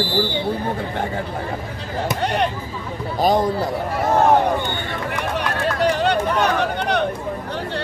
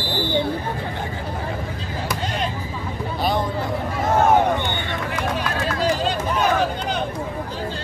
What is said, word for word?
అవునా